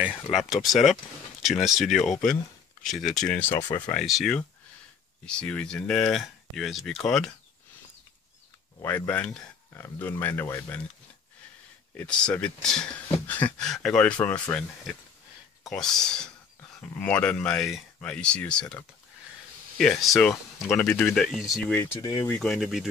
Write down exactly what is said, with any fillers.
laptop setup. Tuner Studio open, which is the tuning software for I C U. E C U is in there. U S B cord, wideband. I um, don't mind the wideband. It's a bit. I got it from a friend. It costs more than my my E C U setup. Yeah, so I'm going to be doing the easy way today. We're going to be doing